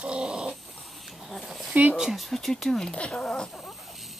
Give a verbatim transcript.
Peaches, what you doing?